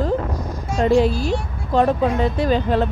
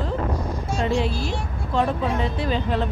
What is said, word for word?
ready అయ్యి కోడకొండ అయితే వెళ్ళ